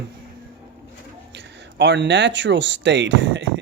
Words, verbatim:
Our natural state